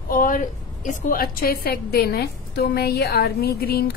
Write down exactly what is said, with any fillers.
और इसको अच्छा इफेक्ट देना है तो मैं ये आर्मी ग्रीन